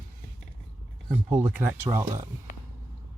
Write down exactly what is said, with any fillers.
and pull the connector out there.